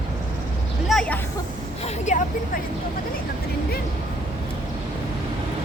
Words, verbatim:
Wala ya. Gi-apil pa yun ko. Madali lang rin din.